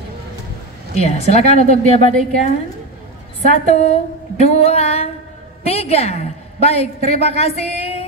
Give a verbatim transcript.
Ya, silakan untuk diabadikan. Satu, dua, tiga. Baik, terima kasih.